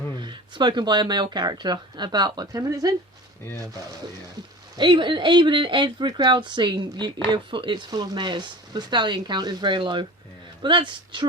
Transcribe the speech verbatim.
mm. spoken by a male character. About what, ten minutes in? Yeah, about that. Yeah. Even even in every crowd scene, you, you're fu it's full of mares. The stallion count is very low, yeah. But that's true.